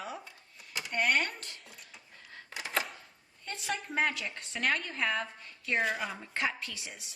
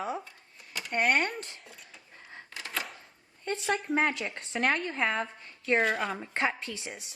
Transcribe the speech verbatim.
And it's like magic. So now you have your um, cut pieces.